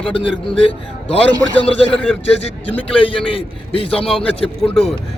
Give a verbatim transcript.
జరుగుతుంది. దూరంపూడి చంద్రశేఖర్ గారు చేసి జిమ్మికిలు అయ్యని ఈ సమూహంగా చెప్పుకుంటూ